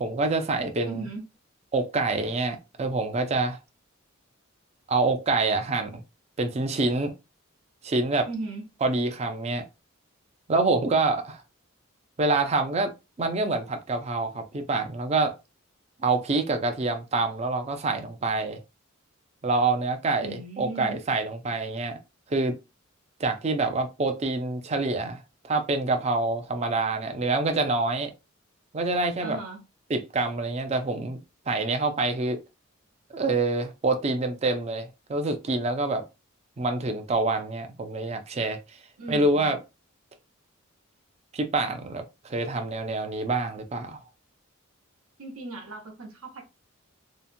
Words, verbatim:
ผมก็จะใส่เป็นอือหืออกไก่เงี้ยเออผมก็จะเอาอกไก่อะหั่นเป็นชิ้นชิ้นชิ้นแบบอือหือพอดีคำเนี้ยแล้วผมก็เวลาทำก็มันก็เหมือนผัดกะเพราครับพี่ป่านแล้วก็เอาพริกกับกระเทียมตำแล้วเราก็ใส่ลงไปเราเอาเนื้อไก่อือกไก่ใส่มลงไปเงี้ยคือจากที่แบบว่าโปรตีนเฉลี่ยถ้าเป็นกะเพราธรรมดาเนี่ยเนื้อมันก็จะน้อยก็จะได้แค่แบบอ่าฮะสิบกรัมอะไรเงี้ยแต่ผมใส่เนี้ยเข้าไปคือเออโปรตีนเต็มๆเลยก็รู้สึกกินแล้วก็แบบมันถึงต่อวันเนี่ยผมเลยอยากแชร์อืไม่รู้ว่ามพี่ป่านแบบเคยทำแนวแนวนี้บ้างหรือเปล่าจริงๆอ่ะเราเป็นคนชอบผัด